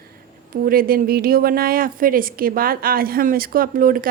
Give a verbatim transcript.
पूरे दिन वीडियो बनाया, फिर इसके बाद आज हम इसको अपलोड कर